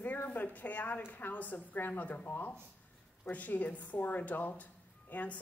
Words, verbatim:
severe but chaotic house of Grandmother Hall, where she had four adult ancestors.